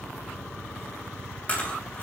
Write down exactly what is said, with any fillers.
(no speech)